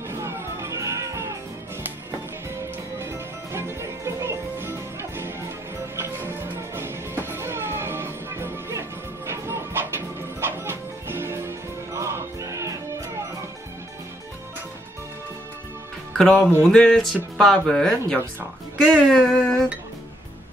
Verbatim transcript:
그럼 오늘 집밥은 여기서 끝!